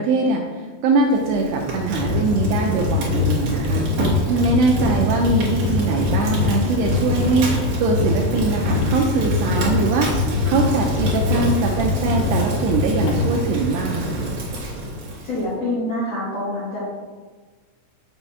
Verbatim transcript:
ประเทศเนี่ยก็น่าจะเจอกับปัญหาเรื่องนี้ได้บ่อยๆนะคะไม่แน่ใจว่ามีวิธีไหนบ้างนะคะที่จะช่วยให้ตัวศิลปินนะคะเข้าสื่อสารหรือว่าเข้าจัดกิจกรรมกับแฟนๆแต่ละกลุ่มได้อย่างทั่วถึงมากศิลปินนะคะกำลังจะ